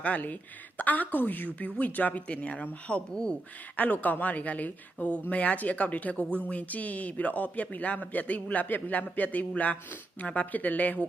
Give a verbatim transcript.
kali tako yubi we jabi teniaram hobu alo kamari kali o mayaji account de ko win win ji bi lo opyet bi la ma pyat thei bu la pyat bi la ma pyat thei bu la ba phit de le ho